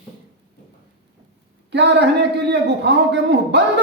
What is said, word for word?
क्या रहने के लिए गुफाओं के मुंह बंद